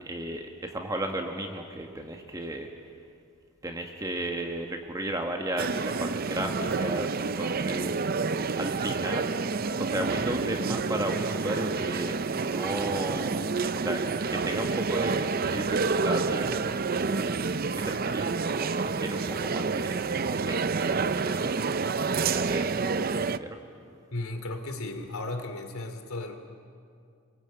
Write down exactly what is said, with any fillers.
eh, estamos hablando de lo mismo, que tenés que, tenés que recurrir a varias interfaces gráficas, entonces al final, o sea, Windows es más para un usuario que no, o sea, que tenga un poco de dificultad mm, creo que sí, ahora que mencionas esto del